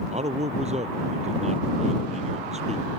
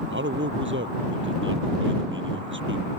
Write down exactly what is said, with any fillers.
Auto Wolf was up. It did not delay the meeting of the speakers.